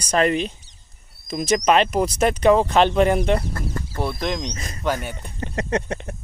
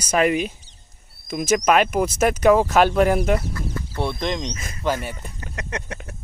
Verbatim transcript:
साळवी, तुमचे पाय पोचतात का हो खालपर्यंत? पोहतोय मी पाण्यात.